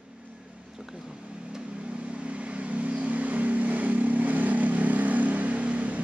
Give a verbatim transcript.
It's okay though.